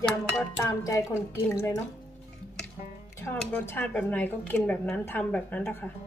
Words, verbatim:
ยำก็ตามใจคนกินเลยเนาะชอบรสชาติแบบไหนก็กินแบบนั้นทำแบบนั้นนะคะ